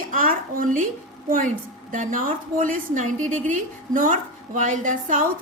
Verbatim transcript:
are only points. The North Pole is ninety degree north while the South